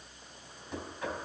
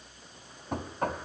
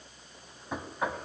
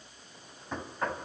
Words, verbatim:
(no speech)